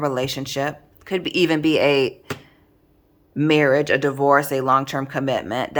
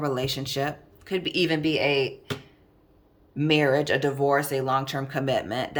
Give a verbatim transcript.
relationship. Could be, even be a marriage, a divorce, a long-term commitment